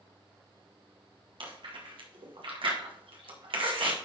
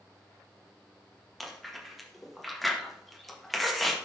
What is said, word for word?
(no speech)